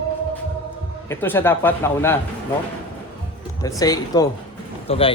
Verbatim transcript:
Ito siya dapat nauna, no? Let's say ito. Ito guys.